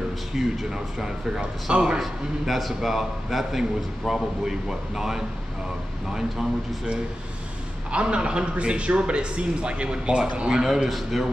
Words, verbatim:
It was huge, and I was trying to figure out the size. Oh, right. Mm-hmm. That's about, that thing was probably, what, nine, uh, nine ton, would you say? I'm not one hundred percent sure, but it seems like it would be. But we noticed there